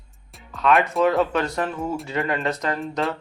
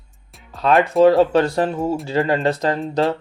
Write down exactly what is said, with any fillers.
hard for a person who didn't understand the